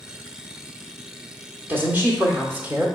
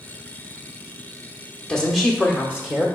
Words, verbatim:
Doesn't she perhaps care